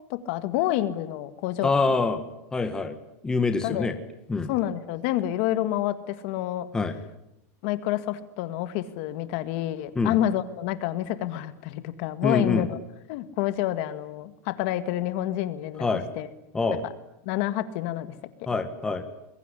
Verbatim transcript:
とか、あとボーイングの工場ああ、はいはい。有名ですよね。うそうん。なんですよ。全部いろいろ回って、その、はい。マイクロソフトのオフィス見たり、うアマん。ゾンの中を見せてもらったりとか、うんボーイングの工場であの働いてる日本人に連絡しはい。て、なんかあななはちななでしたっけはいはい。